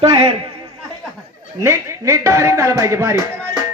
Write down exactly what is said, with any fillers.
काय नीट नीट डायरेक्ट झालं पाहिजे बारीक.